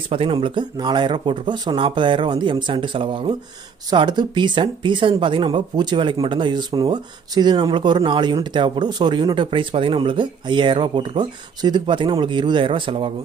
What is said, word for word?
பார்த்தீங்கன்னா நம்மளுக்கு நாலாயிரம் ரூபாய் போட்டிருக்கோம். ஸோ நாற்பதாயிரம் ரூபாய் வந்து எம் சாண்ட் செலவாகும். ஸோ அடுத்து பி சாண்ட் பி சாண்ட் பார்த்தீங்கன்னா நம்ம பூச்சி வேலைக்கு மட்டும் தான் யூஸ் பண்ணுவோம். ஸோ இது நம்மளுக்கு ஒரு நாலு யூனிட் தேவைப்படும். ஸோ ஒரு யூனிட் ப்ரைஸ் பார்த்தீங்கன்னா நம்மளுக்கு ஐயாயிரம் ரூபாய் போட்டிருக்கோம். ஸோ இதுக்கு பார்த்தீங்கன்னா நம்மளுக்கு இருபதாயிரம் ரூபாய் செலவாகும்.